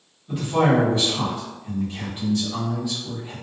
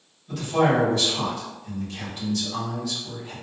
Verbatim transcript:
But the fire was hot, and the captain's eyes were heavy.